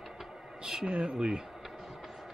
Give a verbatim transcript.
Gently